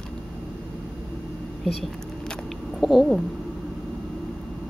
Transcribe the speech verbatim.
알지? 코